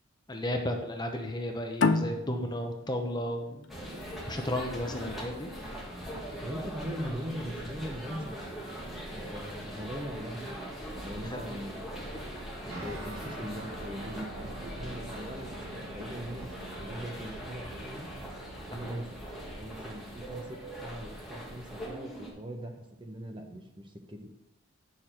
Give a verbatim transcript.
اللعبة من الألعاب اللي هي بقى إيه زي الدومينو والطاولة والشطرنج مثلا الحاجات دي. هو انت بتتكلم عن ايه؟ بتتكلم عن موضوع الالعاب يعني مثلا بتشوف الناس والفيديو ده حسيت ان انا لا مش مش سكتي.